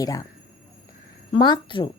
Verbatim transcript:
এরা মাত্র